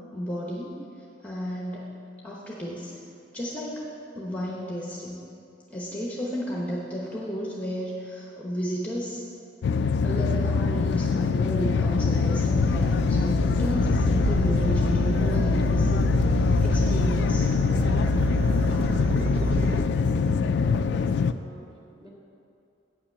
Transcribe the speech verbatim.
body and aftertaste, just like wine tasting. Estates often conduct the tours where visitors learn arts, music, houses, crafts, and feel differently village neighborhood experience.